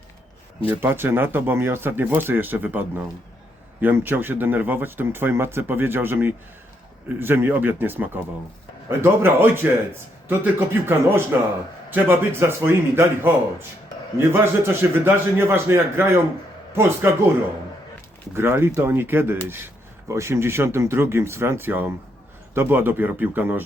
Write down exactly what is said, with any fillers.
Nie patrzę na to, bo mi ostatnie włosy jeszcze wypadną. Ja bym chciał się denerwować, to bym twojej matce powiedział, że mi, że mi obiad nie smakował. E, dobra, ojciec, to tylko piłka nożna. Trzeba być za swoimi, dali chodź. Nieważne co się wydarzy, nieważne jak grają, Polska górą. Grali to oni kiedyś, w osiemdziesiątym drugim z Francją. To była dopiero piłka nożna.